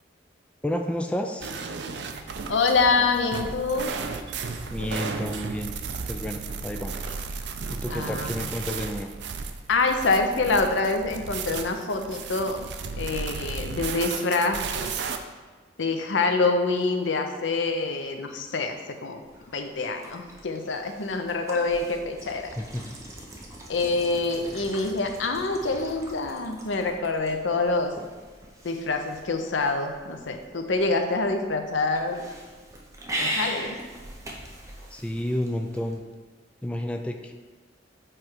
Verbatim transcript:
Hola, ¿cómo estás? Hola, bien, ¿y tú? Bien, todo muy bien. Pues bueno, ahí vamos. ¿Y tú qué tal? ¿Qué me cuentas de nuevo? Ay, sabes que la otra vez encontré una fotito eh, de un disfraz de Halloween de hace, no sé, hace como veinte años, quién sabe, no, no recuerdo bien qué fecha era. Eh, y dije, ¡ay, qué linda! Me recordé todos los disfraces que he usado, no sé, ¿tú te llegaste a disfrazar en Halloween? Sí, un montón. Imagínate que